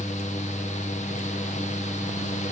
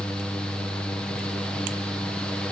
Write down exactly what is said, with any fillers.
(no speech)